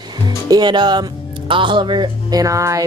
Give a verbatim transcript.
And um, Oliver and I